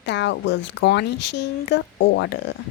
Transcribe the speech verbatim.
That was garnishing order.